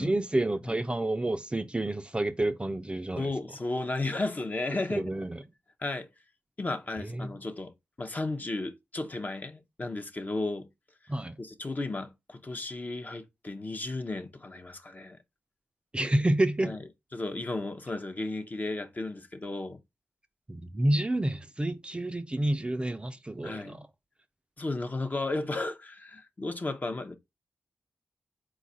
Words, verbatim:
人生の大半をもう水球に捧げてる感じじゃないですそう、か。そうなりますですよね。ね。はい。今、あれです。あえの、ちょっと、まあ、さんじゅうちょっと手前なんですけど、ー、はい。そうですねちょうど今、今年入ってにじゅうねんとかなりますかね。はい。ちょっと今もそうなんですよ。現役でやってるんですけど、にじゅうねん、水球歴にじゅうねんはすごいはい。な。そうですね。なかなか、やっぱ、どうしてもやっぱ、まあ、